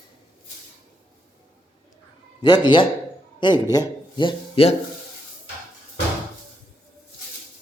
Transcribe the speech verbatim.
Dia dia, eh dia, dia, dia.